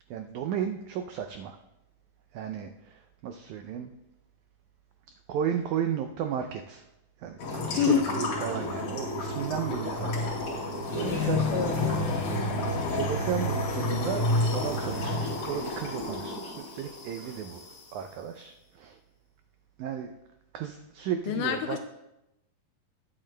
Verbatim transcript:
Yani domain çok saçma. Yani nasıl söyleyeyim? Coin coin nokta market. Yani isminden belli zaten. Telefon kısmında bana sonra bir kız yapan üstelik evli de bu arkadaş. Yani kız sürekli diyor, bak,